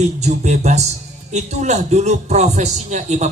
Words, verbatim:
tinju bebas. Itulah dulu profesinya Imam